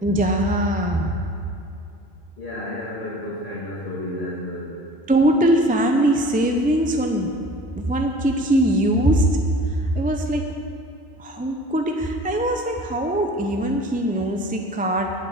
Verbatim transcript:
Yeah. Yeah, I have heard those kind of stories as well. Total family savings on one kid he used. I was like, how could he? I was like, how even he knows the card